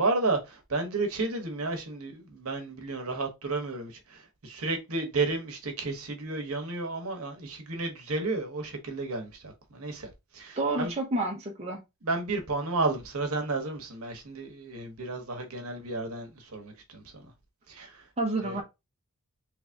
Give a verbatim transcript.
Bu arada ben direkt şey dedim ya, şimdi ben biliyorsun rahat duramıyorum hiç. Sürekli derim işte kesiliyor, yanıyor ama ya iki güne düzeliyor ya, o şekilde gelmişti aklıma. Neyse. Doğru, Ben çok mantıklı. ben bir puanımı aldım. Sıra sende, hazır mısın? Ben şimdi e, biraz daha genel bir yerden sormak istiyorum sana. Hazırım. E,